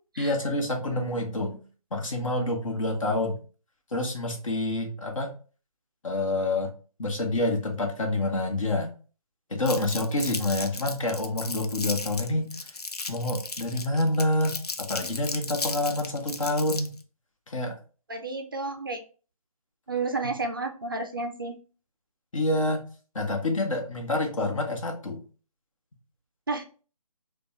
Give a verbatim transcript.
Iya serius aku nemu itu, maksimal dua puluh dua tahun. Terus mesti apa? eh bersedia ditempatkan di mana aja. Itu masih oke sih sebenarnya. Cuman kayak umur dua puluh dua tahun ini mau dari mana? Apalagi dia minta pengalaman satu tahun. Kayak Berarti itu kayak lulusan S M A harusnya sih. iya. Nah, tapi dia ada minta requirement S satu. Nah,